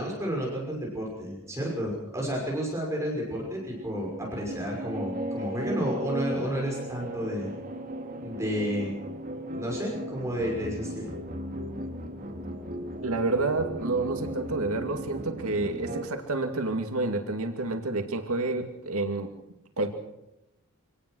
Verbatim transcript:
pero no tanto el deporte, ¿cierto? O sea, ¿te gusta ver el deporte, tipo apreciar cómo, cómo juegan o, o no, o no eres tanto de, de, no sé, como de, de ese estilo? La verdad, no, no soy tanto de verlo. Siento que es exactamente lo mismo independientemente de quién juegue en cual-